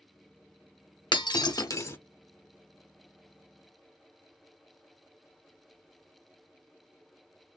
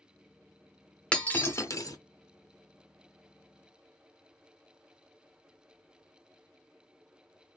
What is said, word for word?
(no speech)